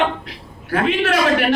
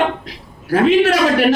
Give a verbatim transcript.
Ravindra but என்ன